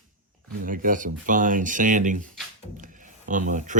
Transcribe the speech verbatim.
And I got some fine sanding on my tray.